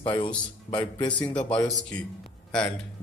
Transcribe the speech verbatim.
BIOS by pressing the BIOS key and